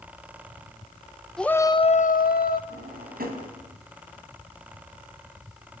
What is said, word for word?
(no speech)